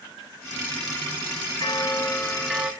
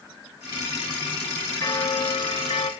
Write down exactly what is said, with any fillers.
(no speech)